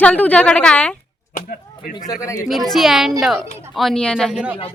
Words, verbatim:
चल तुझ्याकडे काय आहे? मिरची अँड ऑनियन आहे.